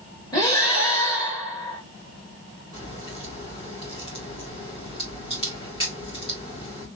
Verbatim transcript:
(no speech)